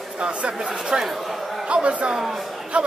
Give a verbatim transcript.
uh, Seth Mitchell's trainer. How was um how